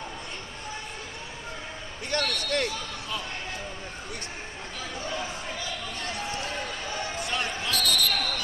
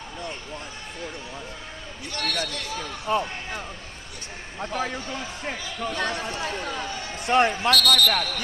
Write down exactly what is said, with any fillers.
Oh. I thought you were going six. Sorry, my, my bad.